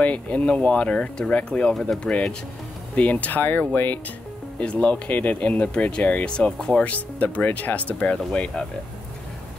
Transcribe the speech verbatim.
In the water directly over the bridge. The entire weight is located in the bridge area, so of course the bridge has to bear the weight of it.